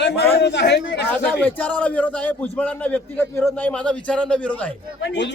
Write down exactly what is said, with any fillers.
माझा विचाराला विरोध आहे, भुजबळांना व्यक्तिगत विरोध नाही, माझा विचारांना विरोध आहे.